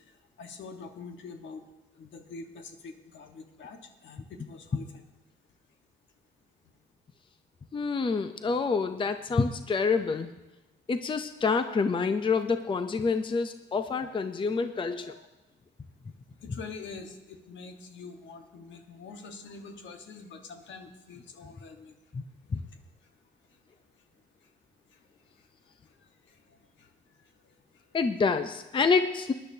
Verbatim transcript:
I saw a documentary about the Great Pacific Garbage Patch and it was horrifying. Hmm. Oh, that sounds terrible. It's a stark reminder of the consequences of our consumer culture. It really is. It makes you want to make more sustainable choices, but sometimes it feels overwhelming. It does. And it's